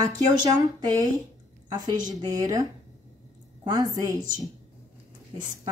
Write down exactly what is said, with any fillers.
Aqui eu já untei a frigideira com azeite. Esse